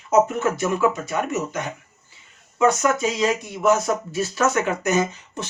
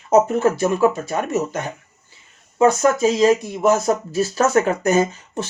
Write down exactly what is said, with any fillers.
और फिर उनका जमकर प्रचार भी होता है। पर सच यही है कि वह सब जिस तरह से करते हैं उस